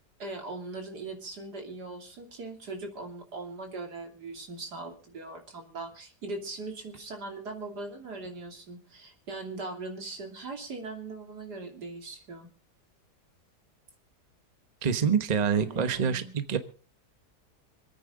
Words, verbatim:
Eee, onların iletişimi de iyi olsun ki çocuk on ona göre büyüsün sağlıklı bir ortamda. İletişimi çünkü sen anneden babadan öğreniyorsun. Yani davranışın, her şeyin annene babana göre değişiyor. Kesinlikle yani ilk başta yaş, ilk